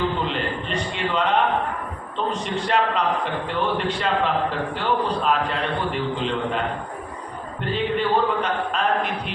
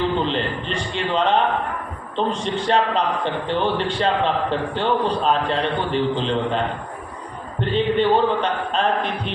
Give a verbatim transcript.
तुल्य जिसके द्वारा तुम शिक्षा प्राप्त करते हो, दीक्षा प्राप्त करते हो, उस आचार्य को देवतुल्य बताया। फिर एक देव और बता, अतिथि